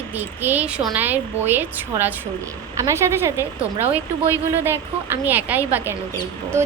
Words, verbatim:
দিকে সোনাইয়ের বইয়ের ছড়াছড়ি। আমার সাথে সাথে তোমরাও একটু বইগুলো দেখো, আমি একাই বা কেন দেখবো। তো